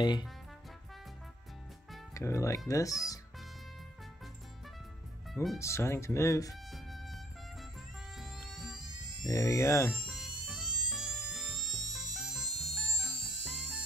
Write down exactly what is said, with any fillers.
go like this. Oh, it's starting to move. There we go.